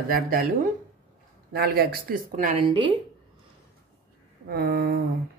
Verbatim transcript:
పదార్థాలు నాలుగు ఎగ్స్ తీసుకున్నానండి,